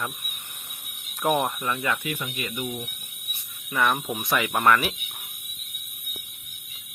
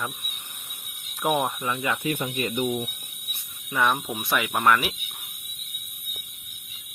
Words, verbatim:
ครับก็หลังจากที่สังเกตดูน้ำผมใส่ประมาณนี้